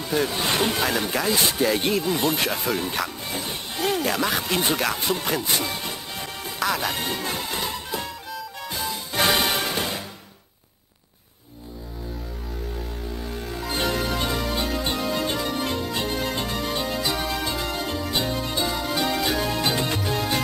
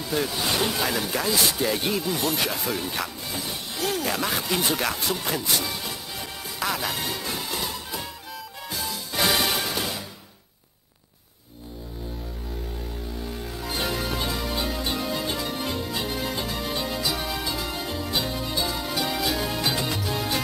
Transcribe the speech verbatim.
und einem Geist, der jeden Wunsch erfüllen kann. Er macht ihn sogar zum Prinzen. Aladdin.